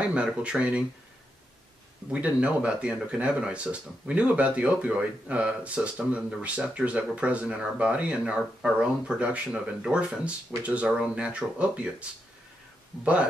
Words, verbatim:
medical training, we didn't know about the endocannabinoid system. We knew about the opioid uh, system and the receptors that were present in our body and our, our own production of endorphins, which is our own natural opiates. But